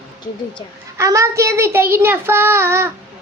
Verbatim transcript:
কি দুইটা আমার দিয়ে দুইটা কি নেফা